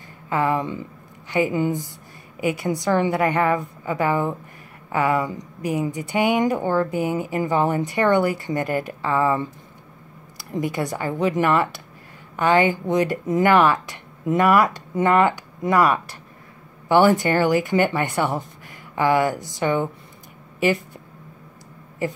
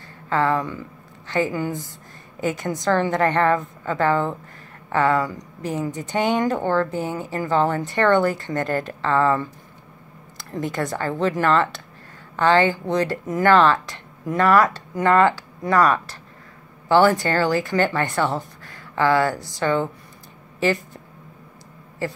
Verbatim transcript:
um, heightens a concern that I have about um, being detained or being involuntarily committed, um, because I would not, I would not, not, not, not voluntarily commit myself. Uh, so if